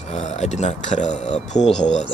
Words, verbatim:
Uh, I did not cut a, a pool hole.